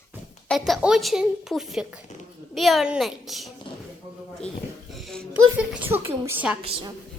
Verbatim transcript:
Это очень pufik. Bir örnek diyeyim. Pufik çok yumuşakça.